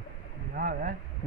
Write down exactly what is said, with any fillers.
Ja, hè?